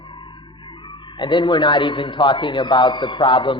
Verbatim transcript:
And then we're not even talking about the problem